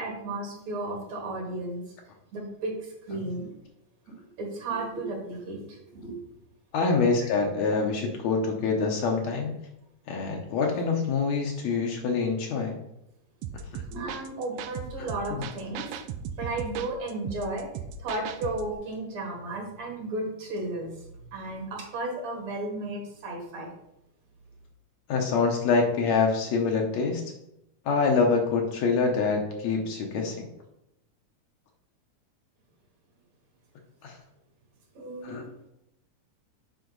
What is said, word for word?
atmosphere of the audience, the big screen. It's hard to replicate. I miss that. Uh, we should go together sometime. And what kind of movies do you usually enjoy? I'm open to a lot of things, but I do enjoy thought provoking dramas and good thrillers, and of course, a well made sci fi. Uh, sounds like we have similar tastes. I love a good thriller that keeps you guessing.